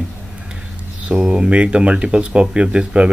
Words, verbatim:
So make the multiples copy of this private